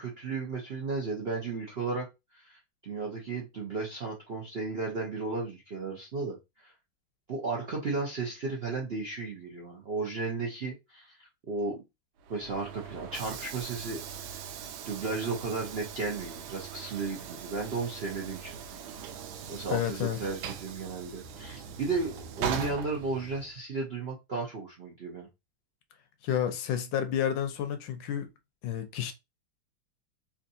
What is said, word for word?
kötülüğü mötülüğünden ziyade bence ülke olarak dünyadaki dublaj sanat konusunda en iyilerden biri olabilir ülkeler arasında da. Bu arka plan sesleri falan değişiyor gibi geliyor bana. Orijinalindeki o mesela arka plan çarpışma sesi dublajda o kadar net gelmiyor gibi. Biraz kısılıyor gibi geliyor. Ben de onu sevmediğim için. Mesela Evet, altyazıda evet. tercih ediyorum genelde. Bir de oynayanların orijinal sesiyle duymak daha çok hoşuma gidiyor benim. Ya sesler bir yerden sonra çünkü e, kişi